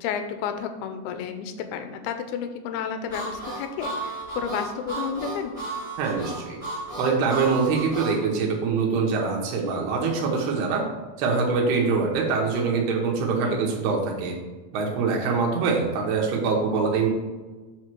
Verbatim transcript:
যারা একটু কথা কম বলে, মিশতে পারে না, তাদের জন্য কি কোনো আলাদা ব্যবস্থা থাকে? কোনো বাস্তব উদাহরণ দেবেন? হ্যাঁ, নিশ্চয়ই। অনেক ক্লাবের মধ্যেই কিন্তু দেখবেন যে এরকম নতুন যারা আছে বা লজিক সদস্য যারা, যারা হয়তোবা একটু introverted তাদের জন্য কিন্তু এরকম ছোটখাটো কিছু দল থাকে। বা এরকম লেখার মাধ্যমে তাদের আসলে গল্প বলা দিন